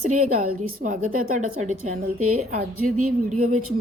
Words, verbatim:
ਸਤਿ ਸ਼੍ਰੀ ਅਕਾਲ ਜੀ, ਸਵਾਗਤ ਹੈ ਤੁਹਾਡਾ ਸਾਡੇ ਚੈਨਲ ਤੇ। ਅੱਜ ਦੀ ਵੀਡੀਓ ਵਿੱਚ